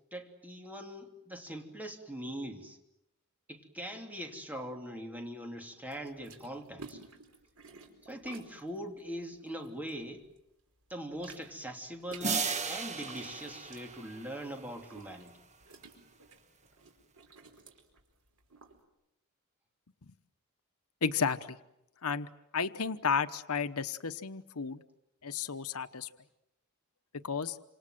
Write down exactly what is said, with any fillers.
that even the simplest meals, it can be extraordinary when you understand their context. So I think food is, in a way, the most accessible and delicious way to learn about humanity. Exactly. And I think that's why discussing food is so satisfying because